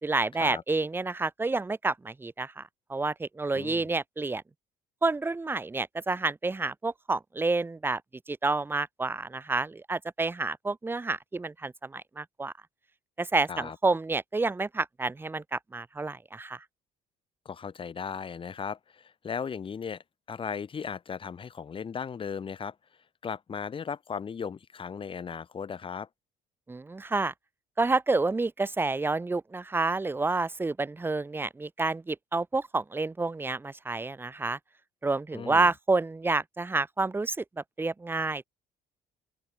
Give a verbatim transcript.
คือหลายแบบครับเองเนี่ยนะคะก็ยังไม่กลับมาฮิตอะค่ะเพราะว่าเทคโนโลยีอืมเนี่ยเปลี่ยนคนรุ่นใหม่เนี่ยก็จะหันไปหาพวกของเล่นแบบดิจิทัลมากกว่านะคะหรืออาจจะไปหาพวกเนื้อหาที่มันทันสมัยมากกว่ากระแสสังคครับมเนี่ยก็ยังไม่ผลักดันให้มันกลับมาเท่าไหร่อะค่ะ ก็เข้าใจได้นะครับแล้วอย่างนี้เนี่ยอะไรที่อาจจะทำให้ของเล่นดั้งเดิมเนี่ยครับกลับมาได้รับความนิยมอีกครั้งในอนาคตนะครับอืมค่ะก็ถ้าเกิดว่ามีกระแสย้อนยุคนะคะหรือว่าสื่อบันเทิงเนี่ยมีการหยิบเอาพวกของเล่นพวกเนี้ยมาใช้อะนะคะรวมถึงอืมว่าคนอยากจะหาความรู้สึกแบบเรียบง่าย